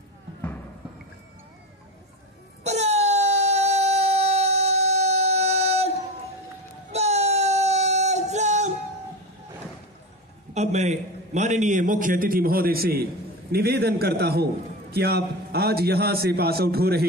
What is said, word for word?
अब मैं माननीय मुख्य अतिथि महोदय से निवेदन करता हूं कि आप आज यहां से पास आउट हो रहे